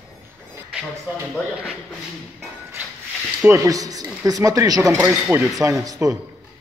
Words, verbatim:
Так, Саня, да, я хоть и приду. Стой, пусть ты смотри, что там происходит, Саня, стой.